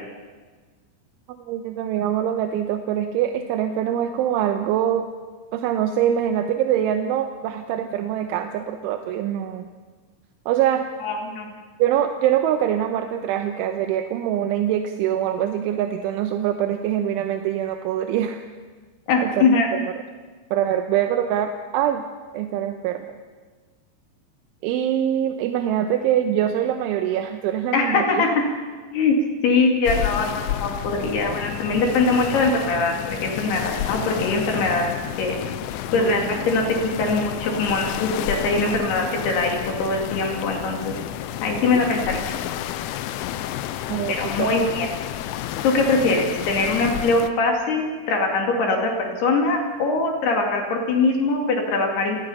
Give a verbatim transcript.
Ay, yo también amo los gatitos, pero es que estar enfermo es como algo, o sea, no sé, imagínate que te digan, no, vas a estar enfermo de cáncer por toda tu vida, no. O sea, Wow, no. yo no, yo no colocaría una muerte trágica, sería como una inyección o algo así que el gatito no sufra, pero es que genuinamente yo no podría estar enfermo. Pero a ver, voy a colocar, ay, estar enfermo. Y imagínate que yo soy la mayoría, tú eres la minoría. Sí, yo no, no, no podría. Bueno, también depende mucho de la enfermedad, de qué enfermedad, ¿no? Porque hay enfermedades que pues realmente no te quitan mucho, como no sé si ya hay una enfermedad que te da hipo todo el tiempo, entonces ahí sí me la pensaría, A ver, pero te muy toca. bien. ¿Tú qué prefieres? ¿Tener un empleo fácil trabajando para otra persona o trabajar por ti mismo, pero trabajar